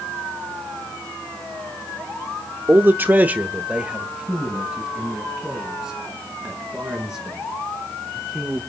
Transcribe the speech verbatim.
All the treasure that they had accumulated in their caves at Barnesdale, the king